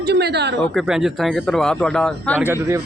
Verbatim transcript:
ਜ਼ਿੰਮੇਦਾਰ ਹੋ। ਓਕੇ ਭੈਣ ਜੀ, ਥੈਂਕ ਯੂ, ਧੰਨਵਾਦ ਤੁਹਾਡਾ ਜਾਣਕਾਰੀ ਦਿੱਤੀ।